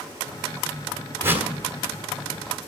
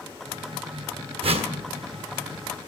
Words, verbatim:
(no speech)